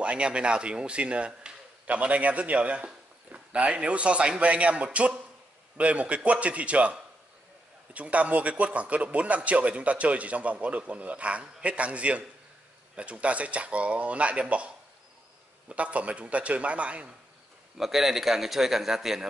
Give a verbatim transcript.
Anh em thế nào thì cũng xin cảm ơn anh em rất nhiều nhé. Đấy, nếu so sánh với anh em một chút, đây một cái quất trên thị trường, chúng ta mua cái quất khoảng cỡ độ bốn năm triệu về chúng ta chơi chỉ trong vòng có được một nửa tháng, hết tháng riêng là chúng ta sẽ chả có nại đem bỏ. Một tác phẩm mà chúng ta chơi mãi mãi. Mà cái này thì càng người chơi càng ra tiền.